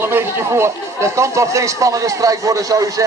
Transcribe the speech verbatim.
Een metertje voor. Dat kan toch geen spannende strijd worden, zou je zeggen.